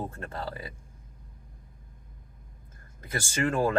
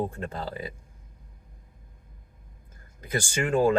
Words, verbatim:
talking about it. Because sooner or